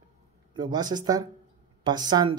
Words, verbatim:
lo vas a estar pasando.